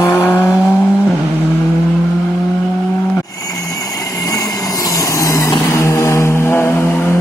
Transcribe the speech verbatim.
(no speech)